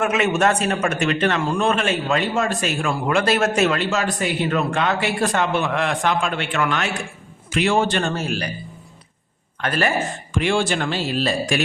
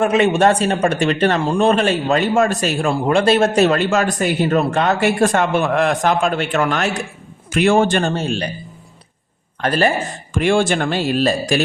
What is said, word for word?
அவர்களை உதாசீனப்படுத்திவிட்டு நம் முன்னோர்களை வழிபாடு செய்கிறோம், குலதெய்வத்தை வழிபாடு செய்கின்றோம், காக்கைக்கு சாப்ப சாப்பாடு வைக்கிறோம், நாய்க்கு பிரயோஜனமே இல்லை. அதில் பிரயோஜனமே இல்லை. தெளி